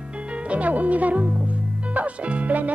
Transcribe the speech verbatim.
Nie miał u mnie warunków. Poszedł w plenerze.